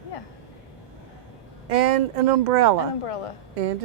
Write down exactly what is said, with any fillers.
Yeah. And an umbrella. An umbrella. And